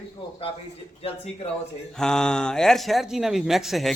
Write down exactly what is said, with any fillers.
ਕਾਫੀ jealousy ਕਰਾਓ ਸੇ ਹਾਂ ਯਾਰ ਸ਼ਹਿਰ ਜੀ ਨਾ ਵੀ ਮਿਕਸ ਹੈ